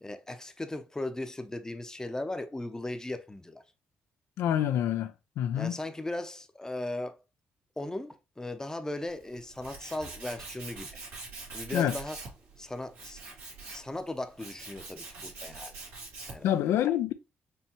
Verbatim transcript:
e, executive producer dediğimiz şeyler var ya, uygulayıcı yapımcılar. Aynen öyle. Hı hı. Yani sanki biraz e, onun e, daha böyle e, sanatsal versiyonu gibi. Yani biraz Evet. daha sanat sanat odaklı düşünüyor tabii ki burada yani. Yani Tabii öyle bir